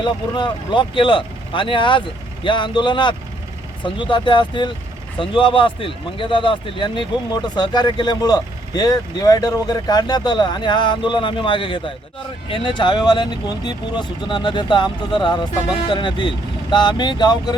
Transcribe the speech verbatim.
पूर्ण ब्लॉक केलं आणि आज या आंदोलनात संजू तात्या असतील, संजू आबा असतील, मंगेदादा असतील यांनी खूप मोठं सहकार्य केल्यामुळं हे डिवायडर वगैरे काढण्यात आलं आणि हा आंदोलन आम्ही मागे घेत आहे. तर एन एच हायवेवाल्यांनी कोणतीही पूर्व सूचना न देता आमचा जर हा रस्ता बंद करण्यात येईल तर आम्ही गावकरी